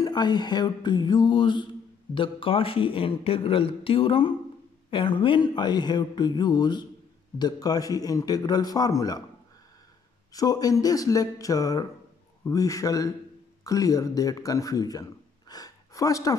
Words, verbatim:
I have to use the Cauchy integral theorem and when I have to use the Cauchy integral formula. So in this lecture we shall clear that confusion. First of